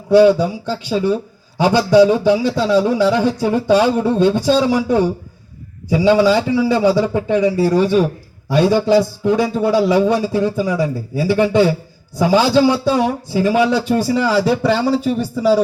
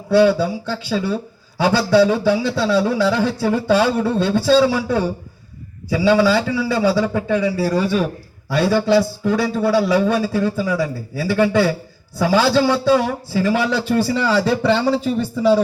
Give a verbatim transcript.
క్రోధం, కక్షలు, అబద్ధాలు, దొంగతనాలు, నరహత్యలు, తాగుడు, వ్యభిచారం అంటూ చిన్ననాటి నుండే మొదలు పెట్టాడండి. ఈరోజు ఐదో క్లాస్ స్టూడెంట్ కూడా లవ్ అని తిరుగుతున్నాడండి. ఎందుకంటే సమాజం మొత్తం సినిమాల్లో చూసినా అదే ప్రేమను చూపిస్తున్నారు.